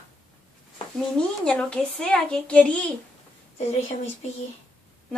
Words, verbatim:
Mi niña, lo que sea que querí. Te traje a Miss Piggy.